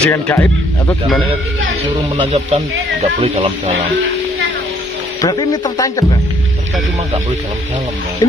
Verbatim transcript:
Dengan gaib atau gimana? Suruh menancapkan nggak boleh dalam-dalam. Berarti ini tertancap kan? Tertancap cuma nggak boleh dalam-dalam.